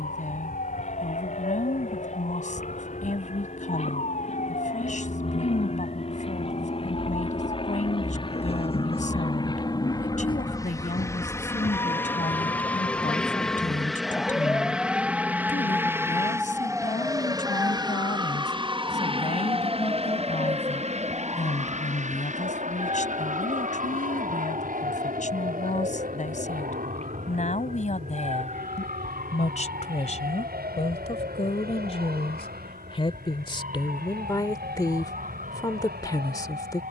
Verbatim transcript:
They're overgrown with moss of every color. A fresh spring bubbled forth and made a strange gurgling sound. Two of the youngest soon grew tired and both returned to town. Two little girls sat down and tried gardens, so they did not go either. And when the others reached the willow tree where the confectioner was, they said, "Now we are there." Much treasure, both of gold and jewels, had been stolen by a thief from the palace of the